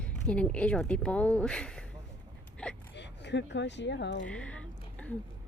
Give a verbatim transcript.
얘는 애줘 tipo có xía hồn